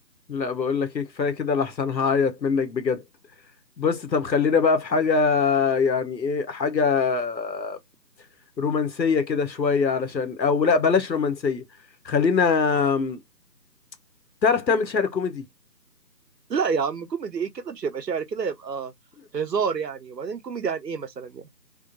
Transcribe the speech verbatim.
لا بقول لك ايه، كفايه كده لحسن هعيط منك بجد. بص طب خلينا بقى في حاجه، يعني ايه، حاجه رومانسيه كده شويه، علشان او لا بلاش رومانسيه، خلينا. تعرف تعمل شعر كوميدي؟ لا يا عم، كوميدي ايه كده؟ مش هيبقى شعر كده، يبقى هزار يعني. وبعدين كوميدي عن ايه مثلا يعني؟